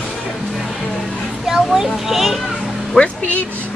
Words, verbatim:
Yeah, where's Peach? Where's Peach?